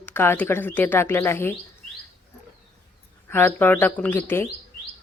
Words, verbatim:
काळा तिखटाचं तेल टाकलेलं आहे. हळद पावडर टाकून घेते.